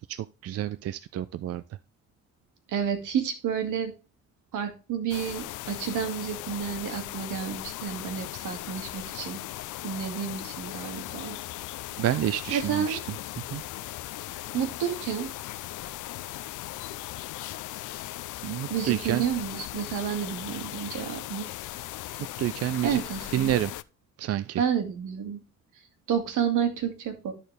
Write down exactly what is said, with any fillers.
Bu çok güzel bir tespit oldu bu arada. Evet, hiç böyle farklı bir açıdan müzik dinlendiği aklıma gelmemişti. Yani ben hep sakinleşmek için dinlediğim için galiba. Ben de hiç Ya da düşünmemiştim. Hı hı. mutluyken müzik Mutluyken, dinliyor muyuz? Mesela ben de dinliyorum cevabı. mutluyken müzik Evet aslında. dinlerim sanki. Ben de dinliyorum. doksanlar Türkçe pop.